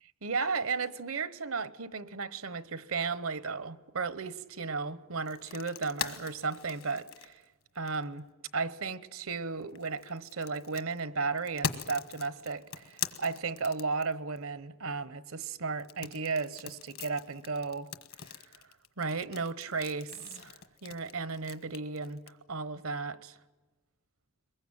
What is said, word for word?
Yeah, and it's weird to not keep in connection with your family though, or at least, you know, one or two of them or, or something. But um, I think too, when it comes to like women and battery and stuff, domestic, I think a lot of women, um, it's a smart idea is just to get up and go, right? No trace, your anonymity and all of that.